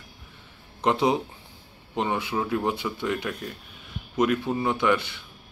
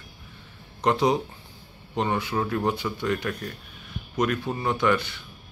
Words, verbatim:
গত পনেরো ষোলোটি বছর তো এটাকে পরিপূর্ণতার